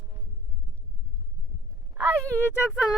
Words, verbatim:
Ay çok sallanıyor.